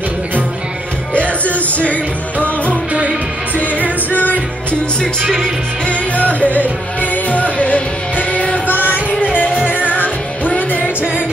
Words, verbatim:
It's the same old game since nine to sixteen. In your head, in your head, in your mind. When they take